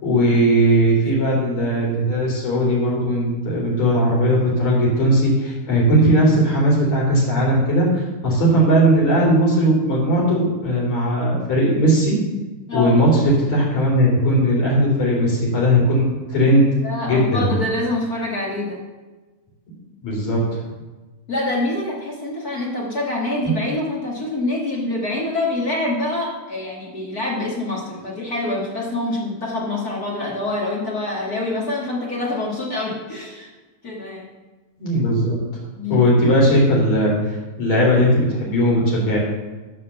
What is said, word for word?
وفي بقى ال الهلال السعودي برضه من الد من الدول العربية وفي الترجي التونسي، فهيكون في نفس الحماس بتاع كأس العالم كده، خاصةً بقى إن الأهلي المصري ومجموعته آآ مع فريق ميسي، آه. والماتش الافتتاح كمان هيكون بين الأهلي وفريق ميسي، فده هيكون trend ده الله! ده جدًا. ده لازم أتفرّج عليه ده. بالضبط. لأ ده الميزة إنك تحس إن أنت فعلًا أنت بتشجّع نادي بعينه، فأنت هتشوف النادي اللي بعينه ده بيلاعب بقى يعني بيلاعب باسم مصر، فدي حلوة مش بس إن هو مش منتخب مصر على بعضه، لأ ده هو لو أنت بقى أهلاوي مثلًا فأنت كده هتبقى مبسوط أوي كده يعني. بالضبط. هو إمم. أنتِ بقى شايفة ال اللعيبة اللي أنتِ بتحبيهم وبتشجعيهم